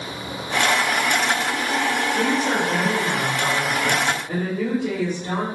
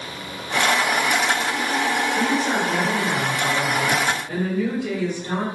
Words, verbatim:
And a new day is dawning.